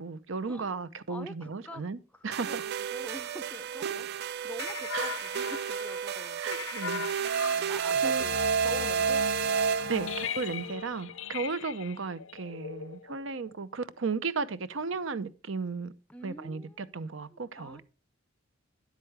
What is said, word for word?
어 여름과 아예 겨울이네요 극과 저는. 극으로 그 그러게요. 너무 극과 극 극이어서 네. 아 아까 그 겨울 냄새? 네. 겨울 냄새랑 겨울도 뭔가 이렇게 설레이고 그 공기가 되게 청량한 느낌을 많이 음. 느꼈던 것 같고 아. 겨울에.